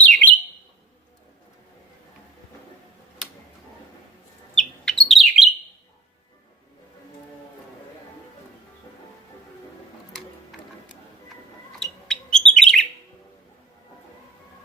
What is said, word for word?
(no speech)